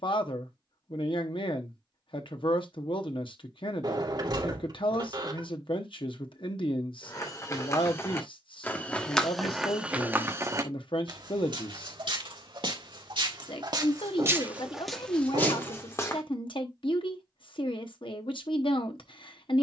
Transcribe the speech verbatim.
father, when a young man, had traversed the wilderness to Canada, and could tell us of his adventures with Indians and wild beasts, and of his sojourn in the French villages. And so do you, but the overhanging warehouses of Stettin take beauty seriously, which we don't, and the